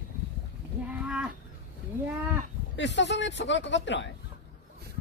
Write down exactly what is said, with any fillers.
いやーいやーえ、ささのやつ魚かかってない？